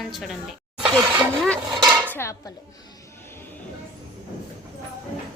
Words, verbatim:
చూడండి పెట్టుకున్న చేపలు.